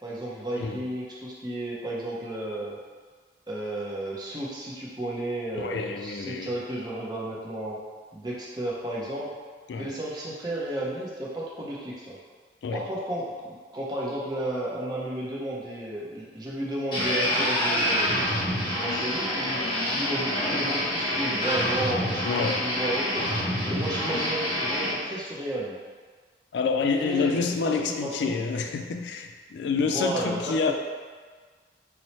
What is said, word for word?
par exemple, Vikings, tout ce qui est, par exemple, euh, euh, sauf si tu connais, euh, Oui, oui, c'est oui. ça que je regarde maintenant, Dexter, par exemple, mais les Ouais, séries qui sont très réalistes, il n'y a pas trop de fiction. Par ouais, contre, quand, quand, par exemple, un, un ami me demandait, je lui demandais un peu de, en série, il, il, me, il me donnait tout ce qui est dragon, ouais. chevauchement et tout. Et moi, je choisis un truc vraiment très surréaliste. Alors, il, il a Et juste mal expliqué. Le seul truc voilà, qui a,